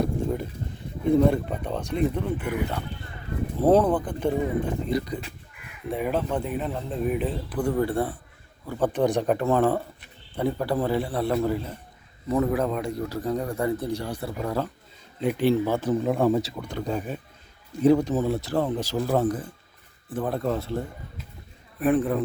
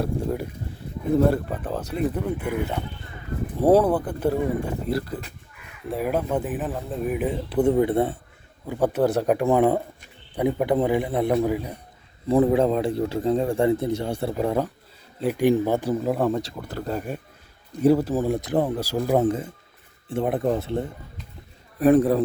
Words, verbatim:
இந்த வீடு இது மேற்கு பார்த்த வாசல், இதுவும் தெருவு தான். மூணு பக்கம் தெருவு வந்து இருக்குது. இந்த இடம் பார்த்திங்கன்னா நல்ல வீடு, புது வீடு தான். ஒரு பத்து வருஷம் கட்டுமானம். தனிப்பட்ட முறையில் நல்ல முறையில் மூணு வீடாக வாடகைக்கு விட்டுருக்காங்க. தனித்தனி சாஸ்திர பிரகாரம் லெட்டின் பாத்ரூம்லாம் அமைச்சு கொடுத்துருக்காங்க. இருபத்தி மூணு லட்ச ரூபா அவங்க சொல்கிறாங்க. இது வடக்கு வாசல். வேணுங்கிறவங்க